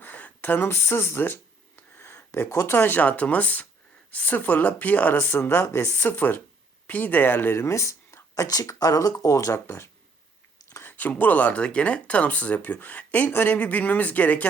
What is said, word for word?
tanımsızdır. Ve kotanjantımız sıfır ile pi arasında ve sıfır pi değerlerimiz açık aralık olacaklar. Şimdi buralarda da gene tanımsız yapıyor. En önemli bilmemiz gereken